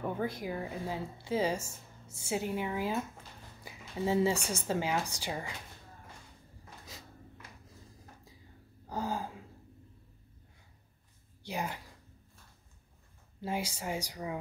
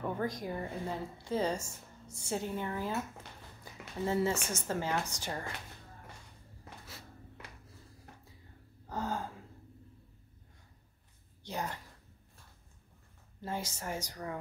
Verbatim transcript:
over here, and then this sitting area, and then this is the master. Um, yeah, nice size room.